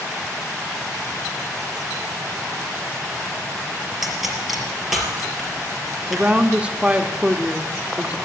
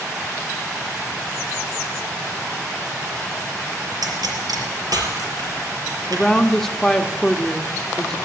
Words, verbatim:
Around this quiet courtyard is